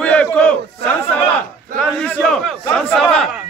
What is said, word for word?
Transition, sans ça va.